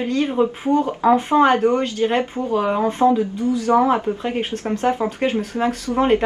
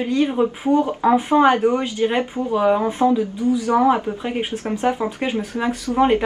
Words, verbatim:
Livre pour enfants ados, je dirais pour euh, enfants de douze ans à peu près, quelque chose comme ça. Enfin en tout cas je me souviens que souvent les